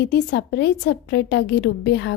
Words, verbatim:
ರೀತಿ separate separate ಆಗಿ ರುಬ್ಬಿ ಹಾಕಿ